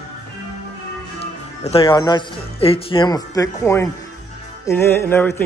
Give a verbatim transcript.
They got a nice A T M with Bitcoin in it and everything.